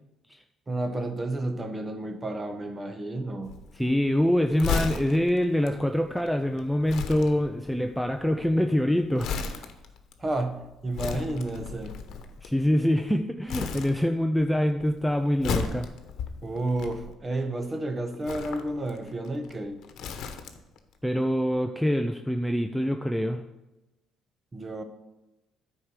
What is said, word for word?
Ah, pero entonces eso también es muy parado, me imagino. Sí, uh, ese man, ese el de las cuatro caras, en un momento se le para creo que un meteorito. Ah, imagínese. Sí, sí, sí. En ese mundo esa gente estaba muy loca. Uf, ey, ¿vos te llegaste a ver alguno de Fiona y Cake? Pero que los primeritos yo creo. Yo,